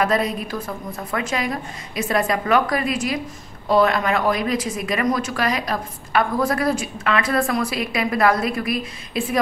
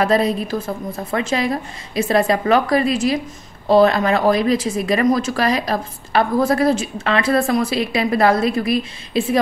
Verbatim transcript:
ज़्यादा रहेगी तो समोसा फट जाएगा। इस तरह से आप लॉक कर दीजिए और हमारा ऑयल भी अच्छे से गर्म हो चुका है। अब आप हो सके तो आठ से दस समोसे एक टाइम पे डाल दें, क्योंकि इससे